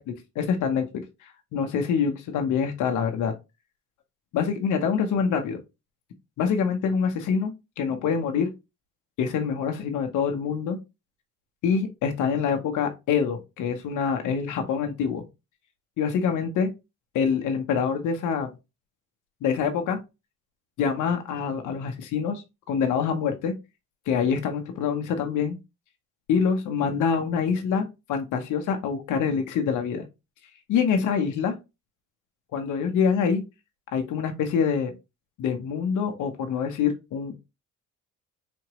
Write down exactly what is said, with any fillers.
Netflix. Esta está en Netflix. No sé si Jujutsu también está, la verdad. Básicamente, mira, te hago un resumen rápido. Básicamente es un asesino que no puede morir, que es el mejor asesino de todo el mundo, y está en la época Edo, que es, una, es el Japón antiguo. Y básicamente el, el emperador de esa, de esa época llama a, a los asesinos condenados a muerte, que ahí está nuestro protagonista también, y los manda a una isla fantasiosa a buscar el elixir de la vida. Y en esa isla, cuando ellos llegan ahí, hay como una especie de, de mundo, o por no decir un